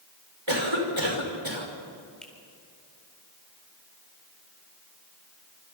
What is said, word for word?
(no speech)